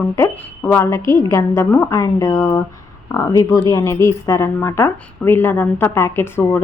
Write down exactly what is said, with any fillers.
ఉంటే వాళ్ళకి గంధము అండ్ విభూది అనేది ఇస్తారనమాట. వీళ్ళదంతా ప్యాకెట్స్